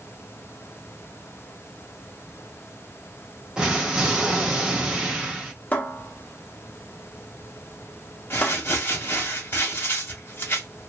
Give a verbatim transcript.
(no speech)